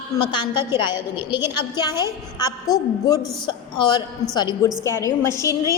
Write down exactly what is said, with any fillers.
मकान का किराया दोगे। लेकिन अब क्या है, आपको गुड्स और सॉरी गुड्स कह रही हूँ मशीनरी